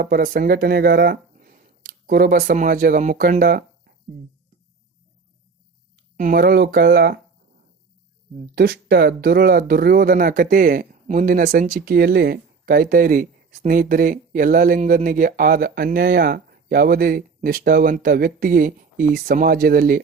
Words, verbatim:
ಪರ ಸಂಘಟನೆಗಾರ, ಕುರುಬ ಸಮಾಜದ ಮುಖಂಡ, ಮರಳು ಕಳ್ಳ, ದುಷ್ಟ ದುರುಳ ದುರ್ಯೋಧನ ಕತೆ ಮುಂದಿನ ಸಂಚಿಕೆಯಲ್ಲಿ ಕಾಯ್ತಾ ಇರಿ ಸ್ನೇಹಿತರೆ. ಎಲ್ಲ ಲಿಂಗನಿಗೆ ಆದ ಅನ್ಯಾಯ ಯಾವುದೇ ನಿಷ್ಠಾವಂತ ವ್ಯಕ್ತಿಗೆ ಈ ಸಮಾಜದಲ್ಲಿ